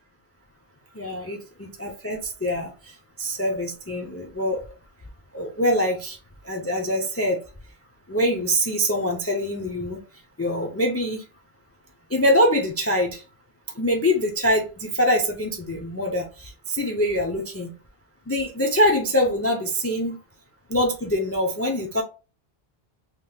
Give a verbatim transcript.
Yeah, it, it affects their self esteem. Well, well, like as, as I said, when you see someone telling you your maybe it may not be the child, it may be the child, the father is talking to the mother, see the way you are looking. The the child himself will not be seen not good enough when he comes